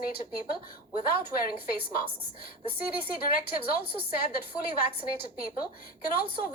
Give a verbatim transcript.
vaccinated people without wearing face masks. The C D C directives also said that fully vaccinated people can also